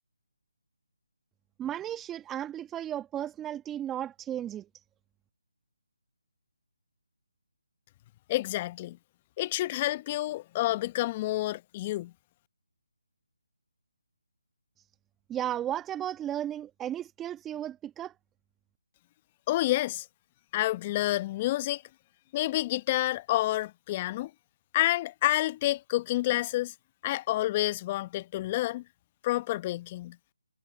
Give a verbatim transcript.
Money should amplify your personality, not change it. Exactly. It should help you uh, become more you. Yeah, what about learning any skills you would pick up? Oh, yes. I would learn music, maybe guitar or piano, and I'll take cooking classes. I always wanted to learn proper baking.